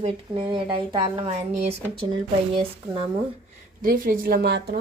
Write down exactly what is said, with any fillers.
పెట్టుకునే ఐదు అల్లం అన్నీ వేసుకుని చిన్నులపై వేసుకున్నాము. డీ ఫ్రిడ్జ్లో మాత్రం